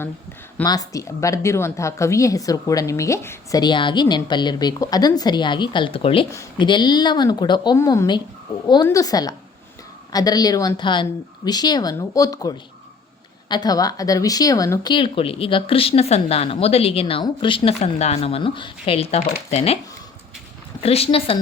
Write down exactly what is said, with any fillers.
ಮಾಸ್ತಿ ಬರೆದಿರುವಂತಹ ಕವಿಯ ಹೆಸರು ಕೂಡ ನಿಮಗೆ ಸರಿಯಾಗಿ ನೆನಪಲ್ಲಿರಬೇಕು. ಅದನ್ನು ಸರಿಯಾಗಿ ಕಲಿತುಕೊಳ್ಳಿ. ಇದೆಲ್ಲವನ್ನು ಕೂಡ ಒಮ್ಮೊಮ್ಮೆ ಒಂದು ಸಲ ಅದರಲ್ಲಿರುವಂಥ ವಿಷಯವನ್ನು ಓದ್ಕೊಳ್ಳಿ ಅಥವಾ ಅದರ ವಿಷಯವನ್ನು ಕೇಳ್ಕೊಳ್ಳಿ. ಈಗ ಕೃಷ್ಣ ಸಂಧಾನ, ಮೊದಲಿಗೆ ನಾವು ಕೃಷ್ಣ ಸಂಧಾನವನ್ನು ಹೇಳ್ತಾ ಹೋಗ್ತೇನೆ. ಕೃಷ್ಣ ಸಂಧಾನ